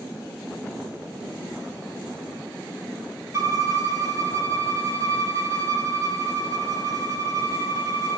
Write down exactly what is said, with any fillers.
(no speech)